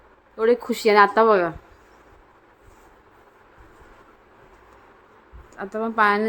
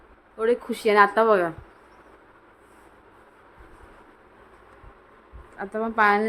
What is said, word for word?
एवढी खुशी. आणि आता बघा आता पण पाण्याने